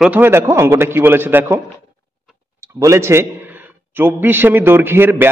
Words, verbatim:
প্রথমে দেখো অঙ্কটা কি বলেছে, দেখো বলেছে চব্বিশ সেমি দৈর্ঘ্যের